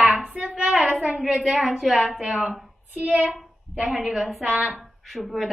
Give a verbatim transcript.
把新分来的三只接上去，再用七加上这个三，是不是